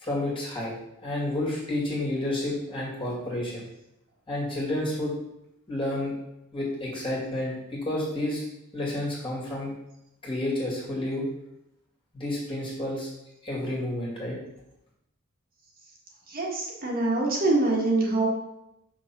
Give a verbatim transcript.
from its height, and wolf teaching leadership and cooperation. And children would learn with excitement because these lessons come from creatures who live these principles every moment, right? Yes, and I also imagine how